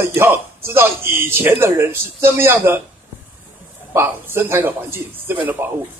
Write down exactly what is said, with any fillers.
以后知道以前的人是这么样的把生态的环境是这么样的保护。